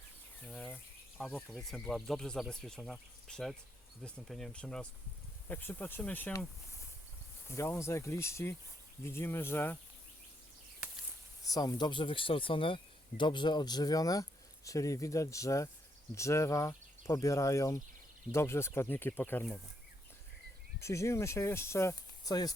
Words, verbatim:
albo powiedzmy była dobrze zabezpieczona przed wystąpieniem przymrozku. Jak przypatrzymy się gałązek, liści, widzimy, że są dobrze wykształcone, dobrze odżywione, czyli widać, że drzewa pobierają dobrze składniki pokarmowe. Przyjrzyjmy się jeszcze, co jest